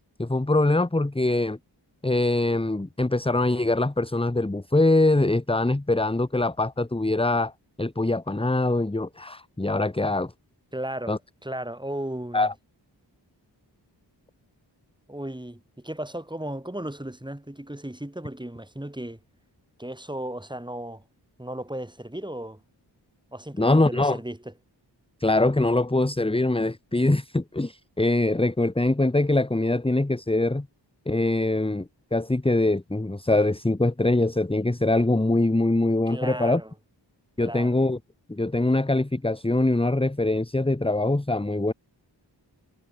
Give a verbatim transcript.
Y fue un problema porque em, empezaron a llegar las personas del buffet, estaban esperando que la pasta tuviera el pollo apanado y yo, "Ah, ¿y ahora qué hago?". Claro, Entonces, claro. Uy, uy. ¿Y qué pasó? ¿Cómo, cómo lo solucionaste? ¿Qué cosa hiciste? Porque me imagino que, que eso, o sea, no, no lo puedes servir o, o no, no, simplemente lo no, serviste. claro que no lo puedo servir, me despide. Eh, recuerda, ten en cuenta que la comida tiene que ser em, casi que de, o sea, de cinco estrellas, o sea, tiene que ser algo muy, muy, muy bien preparado. Claro, Yo claro. tengo, yo tengo una calificación y unas referencias de trabajo, o sea, muy buenas.